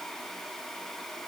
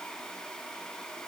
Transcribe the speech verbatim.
(no speech)